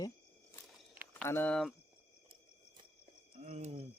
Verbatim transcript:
आणि